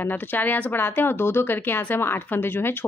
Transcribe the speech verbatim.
करना। तो चार यहाँ से बढ़ाते हैं और दो दो करके यहाँ से हम आठ फंदे जो है